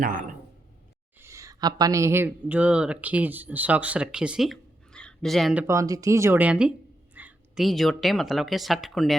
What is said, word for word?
ਨਾਲ ਆਪਾਂ ਨੇ ਇਹ ਜੋ ਰੱਖੀ ਸੌਕਸ ਰੱਖੀ ਸੀ ਡਿਜ਼ਾਈਨ ਦੇ ਪਾਉਣ ਦੀ ਤੀਹ ਜੋੜਿਆਂ ਦੀ, ਤੀਹ ਜੋਟੇ ਮਤਲਬ ਕਿ ਸੱਠ ਕੁੰਡਿਆਂ